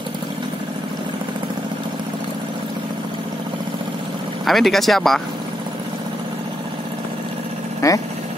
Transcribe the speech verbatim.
Amin dikasih apa? Eh?